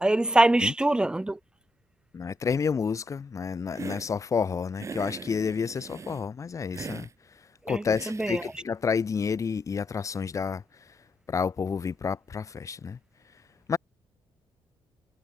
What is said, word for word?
Aí ele sai misturando. Não é três mil músicas, não é, não é não é só forró, né? Que eu acho que devia ser só forró, mas é isso, né? É, eu Acontece que também tem que acho. atrair dinheiro e, e atrações da, pra o povo vir pra, pra festa, né?